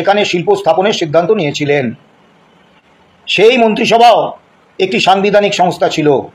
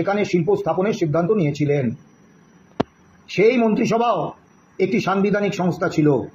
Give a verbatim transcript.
এখানে শিল্প স্থাপনের সিদ্ধান্ত নিয়েছিলেন। সেই মন্ত্রিসভাও একটি সাংবিধানিক সংস্থা ছিল।